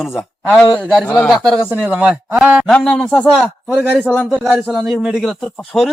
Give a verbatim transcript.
গাড়ি চালান ডাক্তারের কাছে নিয়ে যাম। নাম নাম চাচা, তোর গাড়ি চালান, তোর গাড়ি চালান মেডিকেল, তোর শরীর